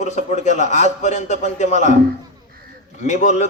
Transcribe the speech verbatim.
support केला आजपर्यंत, पण ते मला मी बोललो